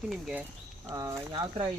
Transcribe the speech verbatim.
ನಿಮಗೆ ಯಾವ ಥರ